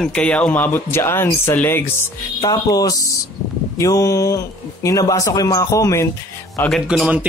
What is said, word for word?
kaya umabot dyan sa legs. Tapos yung, yung nabasa ko yung mga comment, agad ko naman